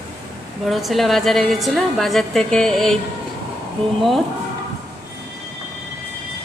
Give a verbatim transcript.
বড় ছেলে বাজারে গেছিল, বাজার থেকে এই ডুমুর